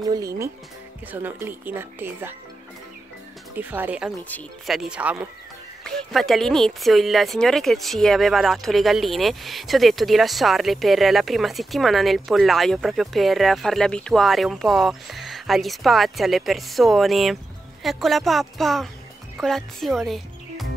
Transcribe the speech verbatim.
cagnolini che sono lì in attesa di fare amicizia, diciamo. Infatti all'inizio il signore che ci aveva dato le galline ci ha detto di lasciarle per la prima settimana nel pollaio, proprio per farle abituare un po' agli spazi, alle persone. Ecco la pappa, colazione.